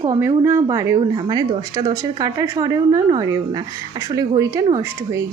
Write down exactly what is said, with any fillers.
কমেও না বাড়েও না, মানে দশটা দশের কাটা সরেও না নড়েও না, আসলে ঘড়িটা নষ্ট হয়ে